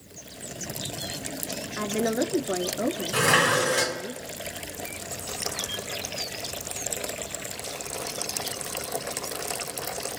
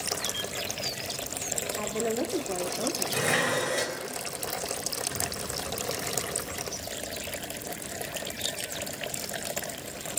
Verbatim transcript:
I've been looking for you. Okay.